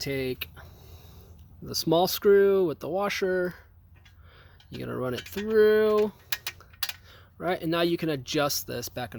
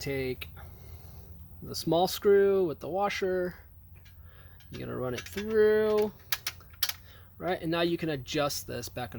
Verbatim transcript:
take the small screw with the washer, you're gonna run it through, right? And now you can adjust this back and